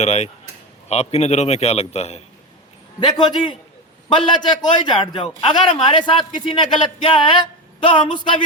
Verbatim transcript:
राय, आपकी नजरों में क्या लगता है? देखो जी, पल्ला चाहे कोई झाड़ जाओ, अगर हमारे साथ किसी ने गलत किया है तो हम उसका